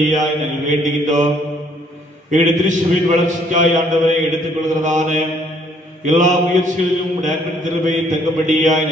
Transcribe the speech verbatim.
நாங்கள் வேண்டுகின்றோம். எங்களுடைய திருச்சபையின் வளர்ச்சிக்காய் ஆண்டவரை எடுத்துக் கொள்கிறதான எல்லா முயற்சிகளிலும் அன்பின் கிருபையை தங்கும்படியாய்